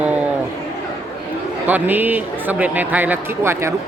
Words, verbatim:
ตอนนี้สำเร็จในไทยแล้วคิดว่าจะลุก